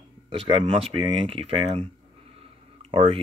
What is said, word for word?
This guy must be a Yankee fan, or he